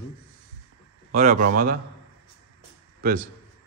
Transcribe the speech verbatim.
Ωραία πράγματα. Πες.